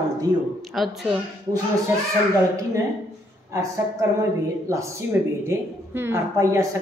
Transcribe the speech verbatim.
हल्दी हो। अच्छा। उसमें से लड़की ने और शक्कर में भी लस्सी में भी दे और पैया